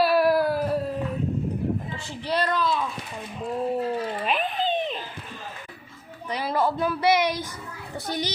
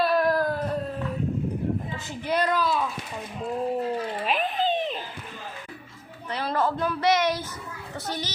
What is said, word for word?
Si Jera, kalbo. Hey! Ito yung loob ng base. Ito si Lee.